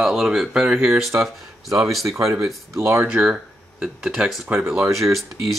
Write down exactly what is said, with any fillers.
a little bit better here. Stuff is obviously quite a bit larger. The, the text is quite a bit larger. It's easier